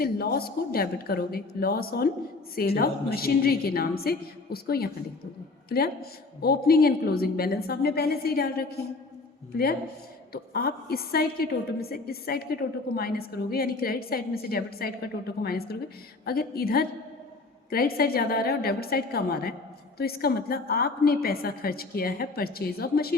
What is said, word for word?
Loss को debit करोगे, loss on sale of machinery के नाम से उसको यहाँ लिख दोगे। Clear. Opening and closing balance आपने पहले से ही डाल रखे हैं। क्लियर। तो आप इस साइड के टोटो में से इस साइड के टोटो को माइनस करोगे, यानी क्रेडिट साइड में से डेबिट साइड का टोटो को माइनस करोगे। अगर इधर क्रेडिट साइड ज़्यादा आ रहा है और डेबिट साइड कम आ रहा है तो इसका मतलब आपने पैसा खर्च किया है परचेज ऑफ मशीन